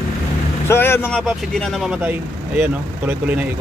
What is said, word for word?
So ayan mga paps, hindi na namamatay. Ayan, no, tuloy-tuloy na ikot.